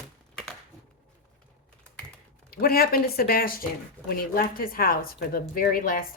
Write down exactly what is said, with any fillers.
What happened to Sebastian when he left his house for the very last